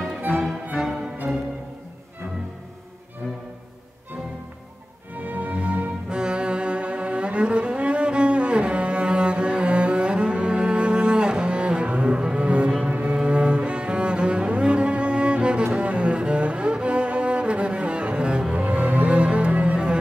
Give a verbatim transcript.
(no speech)